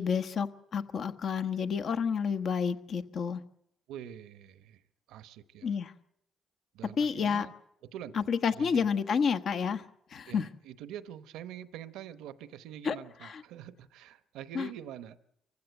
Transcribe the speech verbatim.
besok aku akan menjadi orang yang lebih baik gitu. Wih, asik ya. Iya. Dalam Tapi ya, artinya betulan tuh, aplikasinya gimana? jangan ditanya ya, Kak, ya. Ya, itu dia tuh, saya mengi pengen tanya tuh aplikasinya gimana, Kak? Akhirnya gimana?